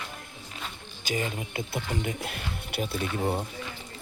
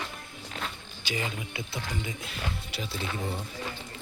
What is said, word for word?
ചേടമറ്റത്തപ്പൻ്റെ ക്ഷേത്രത്തിലേക്ക് പോവാം.